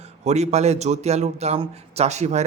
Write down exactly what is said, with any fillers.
হরিপালের জ্যোতি আলুর দাম চাষি ভাইরা